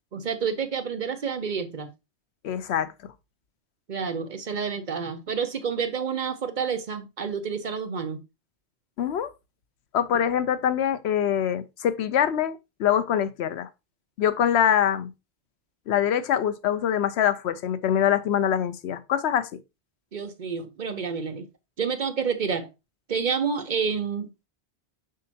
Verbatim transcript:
O sea, tuviste que aprender a ser ambidiestra. Exacto. Claro, esa es la desventaja. Pero si convierte en una fortaleza al utilizar las dos manos. Ujú. O por ejemplo también eh, cepillarme lo hago con la izquierda. Yo con la, la derecha us- uso demasiada fuerza y me termino lastimando las encías. Cosas así. Dios mío. Bueno, mira, Melanie, yo me tengo que retirar. Te llamo en